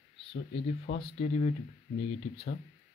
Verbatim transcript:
सो यदि first derivative negative छ